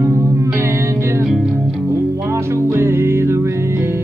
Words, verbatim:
(no speech)